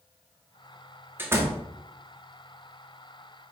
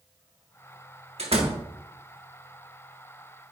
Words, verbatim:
(no speech)